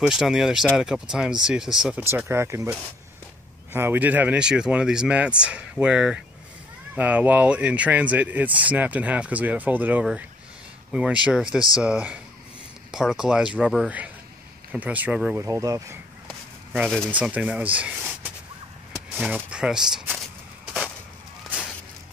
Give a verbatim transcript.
pushed on the other side a couple times to see if this stuff would start cracking, but uh, we did have an issue with one of these mats where uh, while in transit it snapped in half because we had it folded over. We weren't sure if this uh, particleized rubber, compressed rubber, would hold up rather than something that was, you know, pressed.